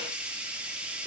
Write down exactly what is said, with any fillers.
(no speech)